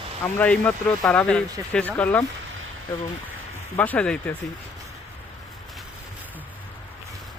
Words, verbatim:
আমরা এইমাত্র তারাবি শেষ করলাম এবং বাসায় যাইতেছি।